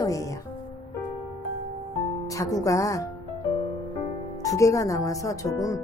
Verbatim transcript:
예요. 자구가 두 개가 나와서 조금